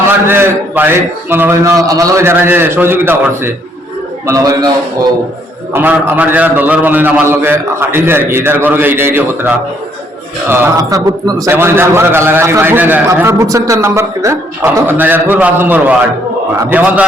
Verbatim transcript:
আমার যে বাড়ির মনে করেন আমার লোক যারা যে সহযোগিতা করছে মনে করেন ও আমার আমার যারা দলের মনে আমার লোকে হাঁটিছে আর কি এটার ঘরে এইটা এইটা কতটা আপনার বুথ যেমন এটার ঘরে গালাগালি আপনার বুথ সেন্টার নাম্বার কি নাজারপুর পাঁচ নম্বর ওয়ার্ড যেমন